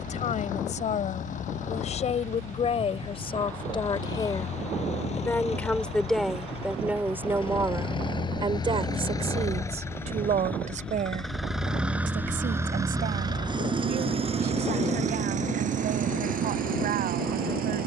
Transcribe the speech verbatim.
time and sorrow will shade with gray her soft dark hair. Then comes the day that knows no morrow, and death succeeds to long despair. Took seat and stand, weary she sat her down and laid her hot brow on the